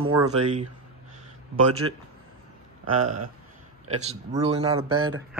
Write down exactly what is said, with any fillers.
more of a budget. Uh, it's really not a bad